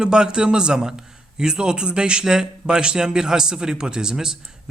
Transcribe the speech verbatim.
Baktığımız zaman yüzde otuz beş ile başlayan bir H sıfır hipotezimiz